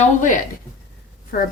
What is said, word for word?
O L E D for